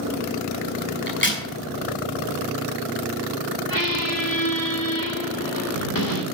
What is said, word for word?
(no speech)